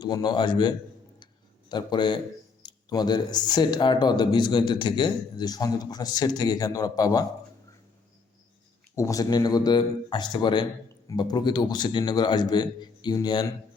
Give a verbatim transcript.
গুরুত্বপূর্ণ আসবে। তারপরে তোমাদের সেট আর্ট অফ দ্য বীজগণিতের থেকে যে সংক্ষিপ্ত প্রশ্ন সেট থেকে এখানে তোমরা পাবা। উপসেট নির্ণয় করতে আসতে পারে বা প্রকৃত উপসেট নির্ণয় করে আসবে। ইউনিয়ন